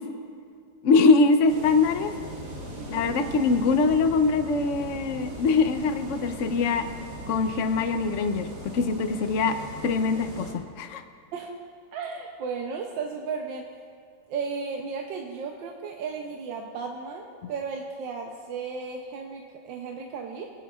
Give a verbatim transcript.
mis estándares, la verdad es que ninguno de los hombres de, de Harry Potter sería con Hermione Granger, porque siento que sería tremenda esposa. Bueno, está súper bien. Eh, mira que yo creo que elegiría Batman, pero el que hace Henry, Henry Cavill.